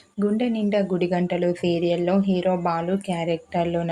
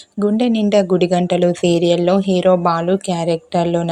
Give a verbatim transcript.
గుండె నిండా గుడి గంటలు సీరియల్లో హీరో బాలు క్యారెక్టర్లో